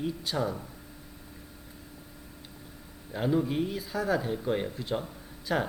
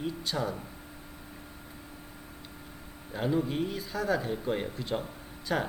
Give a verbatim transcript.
이천 나누기 사가 될 거예요. 그죠? 자,